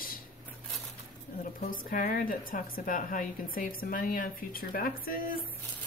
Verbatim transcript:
A little postcard that talks about how you can save some money on future boxes.